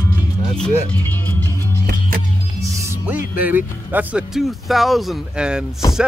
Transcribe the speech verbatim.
That's it. Sweet, baby. That's the two thousand seven